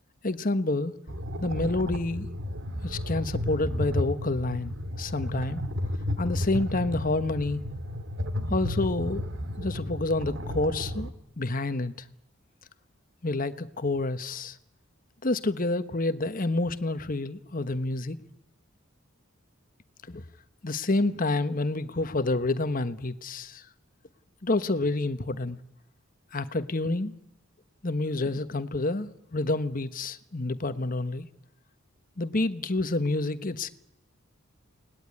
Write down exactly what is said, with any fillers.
Example, the melody which can supported by the vocal line sometime, and the same time the harmony also just to focus on the chords behind it. We like a chorus. This together create the emotional feel of the music. The same time when we go for the rhythm and beats, it also very important. After tuning, the music has to come to the rhythm beats department only. The beat gives the music its